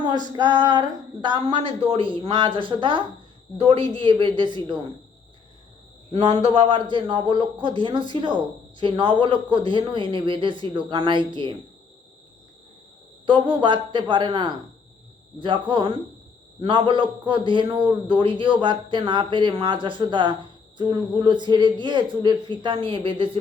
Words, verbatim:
নমস্কার। দাম মানে দড়ি, মা যশোদা দড়ি দিয়ে বেঁধেছিল। নন্দ বাবার যে নবলক্ষ ধেনু ছিল, সেই নবলক্ষ ধেনু এনে বেঁধেছিল কানাইকে, তবু বাঁধতে পারে না। যখন নবলক্ষ ধেনুর দড়ি দিয়েও বাঁধতে না পেরে মা যশোদা চুলগুলো ছেড়ে দিয়ে চুলের ফিতা নিয়ে বেঁধেছিল